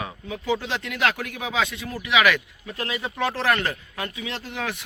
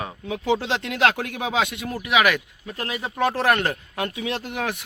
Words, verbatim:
मग फोटो जातीने दाखवली की बाबा अशी मोठी झाड आहेत, मग त्यांना इथं प्लॉटवर आणलं आणि तुम्ही आता